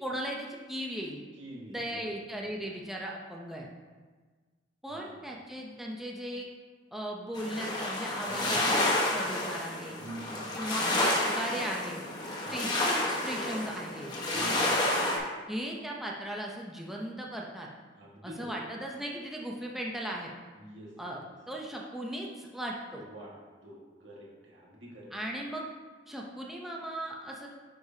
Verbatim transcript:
कोणालाही त्याची कीव येईल, की दया येईल, की "अरे रे! बिचारा अपंग आहे." पण त्याचे त्यांचे जे अ, बोलण्याचा म्हणजे आवाजाचा प्रकार आहे किंवा हातवारे आहेत, फेशियल एक्सप्रेशन्स आहेत, हे त्या पात्राला असं जिवंत करतात. अगदी असं बरोबर. वाटतच नाही, की तिथे गुफी पेंटल आहेत. येस, अ, येस, येस. तो शकुनीच वाटतो. वाटतो. करेक्ट आहे. अगदी करेक्ट आहे. आणि मग शकुनी मामा असं